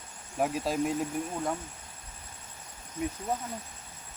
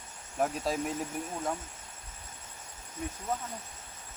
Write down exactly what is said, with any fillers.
Lagi tayo may libreng ulam. May suwa ano.